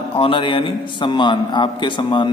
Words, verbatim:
honour यानी सम्मान, आपके सम्मान